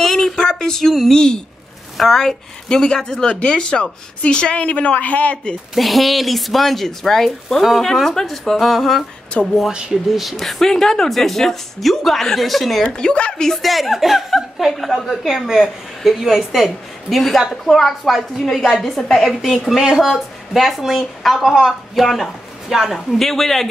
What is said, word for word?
any purpose you need. All right, then we got this little dish soap. See, Shay ain't even know I had this. The handy sponges, right? What uh-huh. we have the sponges for? Uh-huh. To wash your dishes. We ain't got no dishes. You got a dish in there. You gotta be steady. You can't be no good camera if you ain't steady. Then we got the Clorox wipes, because you know you gotta disinfect everything. Command hooks, Vaseline, alcohol. Y'all know. Y'all know. Then we got